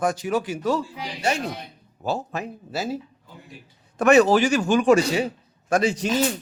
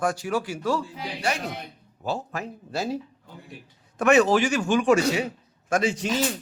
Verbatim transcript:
ছিল কিন্তু দেয়নি। ওয়াও ফাইন, দেয়নি। তো ভাই ও যদি ভুল করেছে তাহলে যিনি